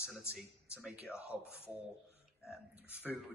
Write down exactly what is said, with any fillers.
facility to make it a hub for um, food